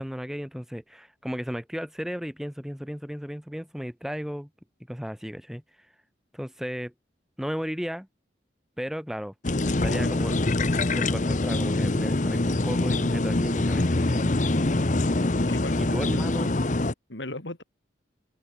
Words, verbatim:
en aquello, entonces como que se me activa el cerebro y pienso, pienso, pienso, pienso, pienso, pienso, me distraigo y cosas así, ¿cachai? Entonces no me moriría, pero claro, estaría como desconcentrado, como que me desconecto un poco y me meto aquí en mi cabeza. Y tu hermano me lo he puesto.